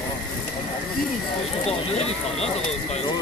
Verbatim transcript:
这个